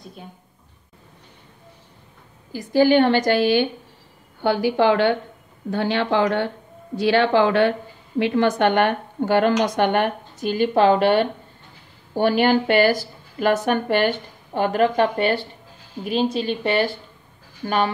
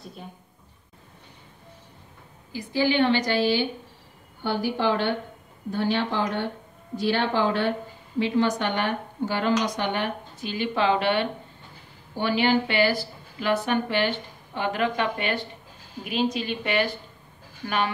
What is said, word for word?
Chicken. इसके लिए हमें चाहिए हल्दी पाउडर, धनिया पाउडर, जीरा पाउडर, मीट मसाला, गरम मसाला, चिली पाउडर, ओनियन पेस्ट, लहसुन पेस्ट, अदरक का पेस्ट, ग्रीन चिली पेस्ट, नमक,